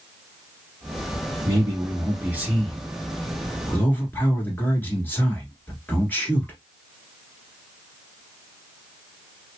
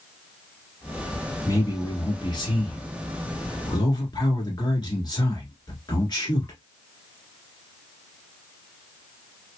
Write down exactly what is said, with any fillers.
Maybe we won't be seen. We'll overpower the guards inside, but don't shoot.